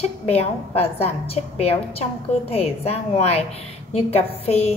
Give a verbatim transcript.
chất béo và giảm chất béo trong cơ thể ra ngoài như cà phê,